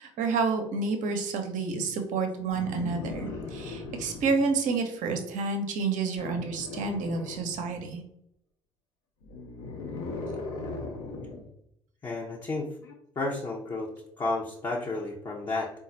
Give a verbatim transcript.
or how neighbors subtly support one another. Experiencing it firsthand changes your understanding of society. And I think personal growth comes naturally from that.